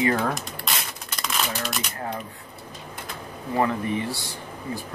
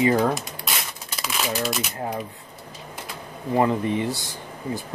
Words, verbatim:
here, which I already have one of these. I think it's